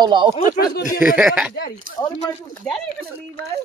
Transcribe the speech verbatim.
Only person gonna be like, daddy. Only person, daddy ain't gonna leave us.